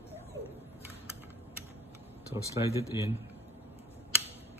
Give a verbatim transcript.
So slide it in.